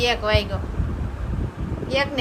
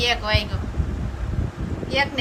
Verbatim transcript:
એક વાગ્યો એક